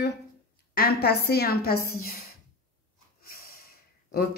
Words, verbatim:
un passé et un passif. Ok.